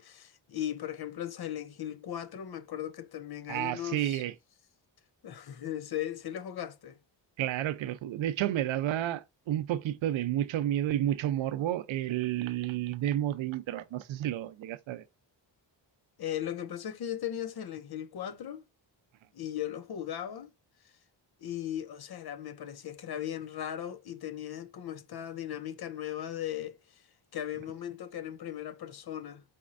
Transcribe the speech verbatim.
Y por ejemplo en Silent Hill cuatro me acuerdo que también hay Ah, unos... sí, ¿Sí, sí lo jugaste? claro que lo jugué. De hecho, me daba un poquito de mucho miedo y mucho morbo el demo de intro. No sé si lo llegaste a ver. Eh, lo que pasa es que yo tenía Silent Hill cuatro y yo lo jugaba y, o sea, era, me parecía que era bien raro y tenía como esta dinámica nueva de que había un momento que era en primera persona.